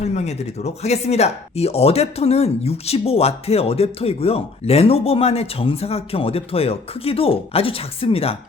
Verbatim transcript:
설명해 드리도록 하겠습니다. 이 어댑터는 육십오 와트의 어댑터이고요. 레노버만의 정사각형 어댑터예요. 크기도 아주 작습니다.